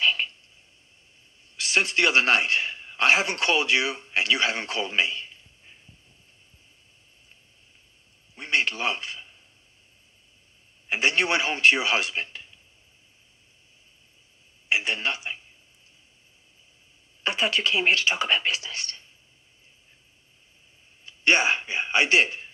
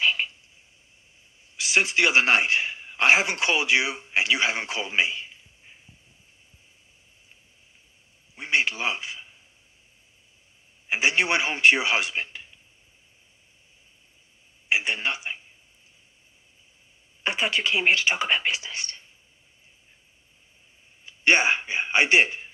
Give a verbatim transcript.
Since the other night, I haven't called you, and you haven't called me. We made love. And then you went home to your husband. And then nothing. I thought you came here to talk about business. Yeah, yeah, I did.